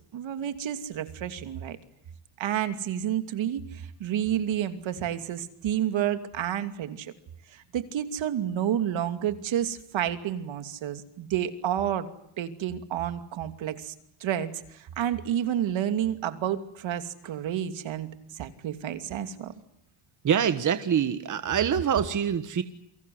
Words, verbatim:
wh- which is refreshing, right? And season three really emphasizes teamwork and friendship. The kids are no longer just fighting monsters, they are taking on complex threats and even learning about trust, courage, and sacrifice as well. Yeah, exactly. I I love how season three